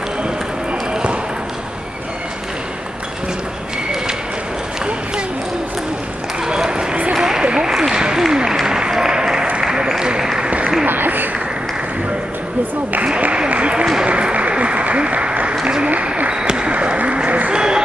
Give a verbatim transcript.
Về sau bị